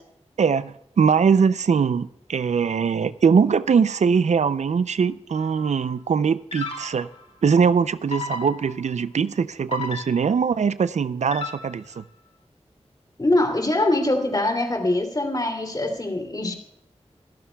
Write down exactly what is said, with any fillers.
É, mas assim, é, eu nunca pensei realmente em comer pizza. Você tem algum tipo de sabor preferido de pizza que você come no cinema ou é tipo assim, dá na sua cabeça? Não, geralmente é o que dá na minha cabeça, mas assim,